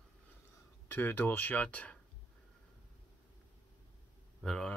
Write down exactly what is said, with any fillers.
Two doors shut. There are